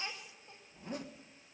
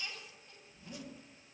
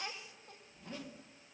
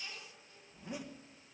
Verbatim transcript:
(no speech)